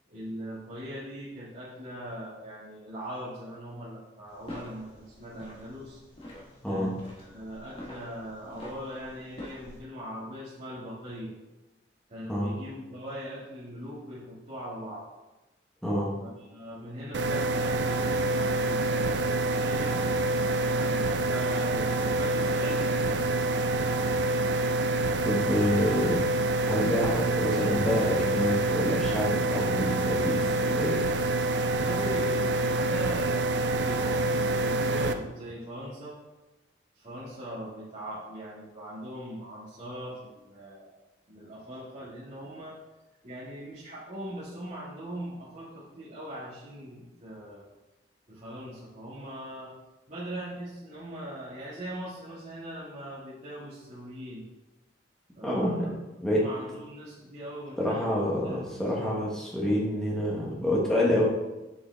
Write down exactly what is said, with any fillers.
الطريقة دي كانت أكلة يعني العرب زمان هم اللي اخترعوها لما كان اسمها الأندلس. كانت اه. آه، أكلة عبارة يعني هي جاية من كلمة عربية اسمها البطية. كانوا اه. بيجيبوا بواقي أكل الملوك ويحطوها على بعض. اه. فمن هنا بدأت الأكلة دي تتعمل إيه. فبتبقى حلوة. طب آه، حاجة مثلا بقى إنك ولا شعر أو خفيف آه، لو حاجة يعني دول زي فرنسا. فرنسا بتاع يعني بيبقى عندهم عنصرة لل- للأفارقة، لأن هم يعني مش حقهم، بس هم عندهم أفارقة كتير قوي عايشين في في فرنسا. فهم بدأوا يعني تحس إن هم يعني زي مصر مثلا هنا لما بيتضايقوا من السوريين. اه. هم بقيت عندهم ناس كتير قوي من الصراحة، الصراحة السوريين هنا بقوا تقال أوي.